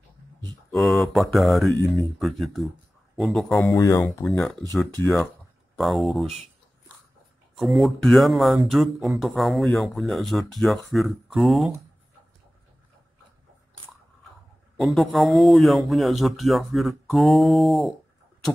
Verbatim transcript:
uh, pada hari ini begitu. Untuk kamu yang punya zodiak Taurus. Kemudian lanjut untuk kamu yang punya zodiak Virgo. Untuk kamu yang punya zodiak Virgo